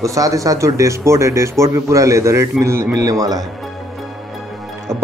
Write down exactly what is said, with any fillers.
और साथ ही साथ जो डैशबोर्ड है, डैशबोर्ड भी पूरा लेदरेट मिल, मिलने वाला है।